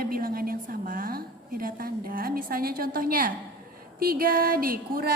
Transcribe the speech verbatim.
bilangan yang sama, beda tanda. Misalnya contohnya tiga dikurang